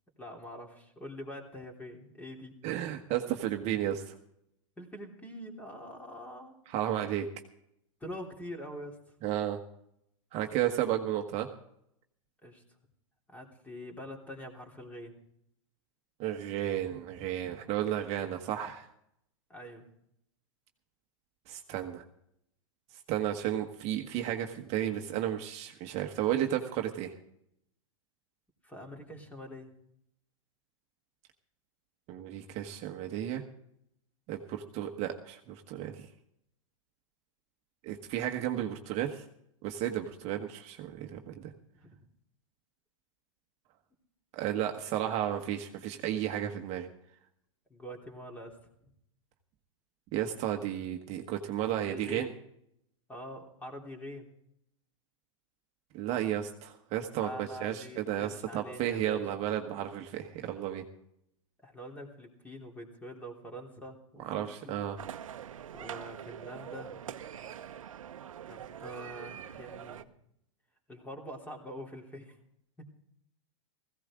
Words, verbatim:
لا ما اعرفش، قول لي بقى انت هي فين، ايه دي؟ يا اسطى فلبين يا اسطى. الفلبين، اه. حرام عليك. طلعوا كتير قوي يا اسطى. اه. انا كده سابقك بنقطة ها؟ قشطة. هات لي بلد تانية بحرف الغين. غين غين، احنا قلنا غانا صح؟ ايوه. استنى استنى عشان في في حاجة في دماغي، بس انا مش مش عارف. طب قول لي، طب في قارة ايه؟ في امريكا الشمالية. امريكا الشمالية. البرتغال، لا مش البرتغال. في حاجة جنب البرتغال. بس ايه ده، البرتغال مش في الشمالية الغبل ده. أه لا الصراحة مفيش مفيش أي حاجة في دماغي. جواتيمالا يا اسطى. يا اسطى دي دي جواتيمالا، هي دي غين؟ اه عربي غين. لا يا اسطى يا اسطى، ما عيب تمشيهاش عليك، كده يا عيب اسطى. طب عليك فيه، يا يلا باشا. بلد بحرف الف، يلا بينا. احنا قلنا الفلبين وفنزويلا وفرنسا معرفش ومصر اه. وفنلندا. طب آه، يعني الحوار بقى صعب أوي في الفهم.